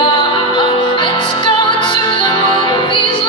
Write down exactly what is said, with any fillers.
Let's go to the movies.